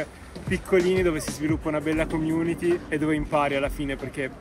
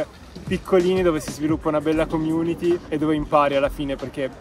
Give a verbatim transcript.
piccolini dove si sviluppa una bella community e dove impari alla fine, perché